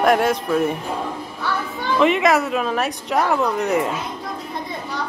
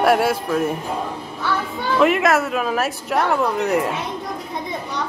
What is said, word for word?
That is pretty. Oh, you guys are doing a nice job over there.